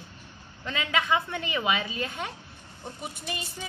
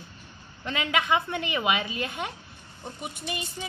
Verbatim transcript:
one and half मैंने ये wire लिया है और कुछ नहीं इसमें